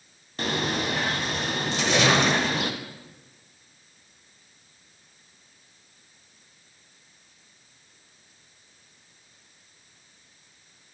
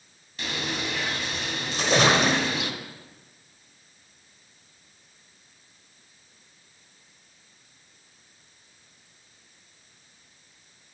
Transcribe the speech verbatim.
(no speech)